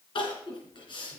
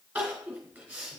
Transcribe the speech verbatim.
(no speech)